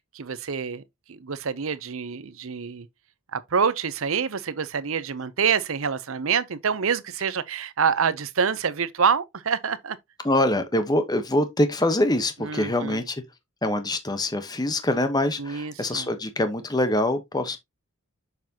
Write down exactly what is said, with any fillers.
Que você que gostaria de de approach isso aí? Você gostaria de manter esse relacionamento, então, mesmo que seja à à distância virtual? Olha, eu vou eu vou ter que fazer isso, porque Uhum. realmente é uma distância física, né, mas essa Isso. sua dica é muito legal, posso